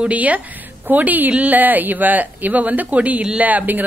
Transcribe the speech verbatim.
கூடிய கொடி இல்ல இவ இவ வந்து கொடி இல்ல அப்படிங்கிற